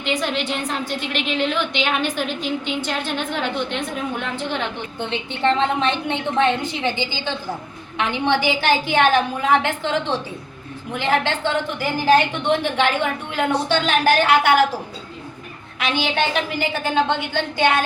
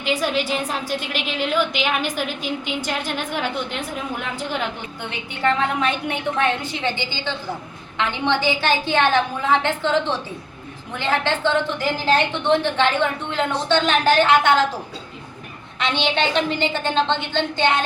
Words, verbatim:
ते सर्व जेंट्स आमच्या तिकडे गेलेले होते. आम्ही सर्व तीन तीन चार जणच घरात होते आणि सर्व मुलं आमच्या घरात होते. तो व्यक्ती काय मला माहीत नाही, तो बाहेरून शिव्या देत येत होता आणि मध्ये काय की आला, मुलं अभ्यास करत होते मुले अभ्यास करत होते आणि डायरेक्ट तो दोन गाडीवर टू व्हीलरनं उतरला आणि डायरेक्ट आत आला तो आणि एका एका मी नाही का त्यांना बघितलं आणि ते आले.